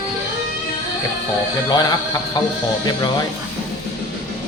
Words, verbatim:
เก็บขอบเรียบร้อยนะครับพับเข้าขอบเรียบร้อย